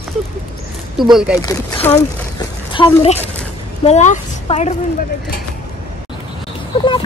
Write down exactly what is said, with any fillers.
तू बोल काहीतरी. थांब थांब रे, मला स्पायडरमॅन बघायचं.